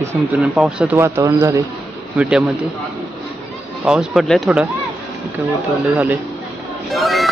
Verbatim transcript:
संपूर्ण पावसाचं वातावरण झाले विट्यामध्ये. पाऊस पडलाय थोडा, झाले.